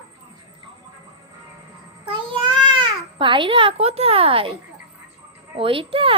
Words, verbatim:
পায়রা কোথায়? ওইটা